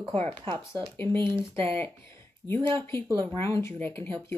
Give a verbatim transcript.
card pops up, it means that you have people around you that can help you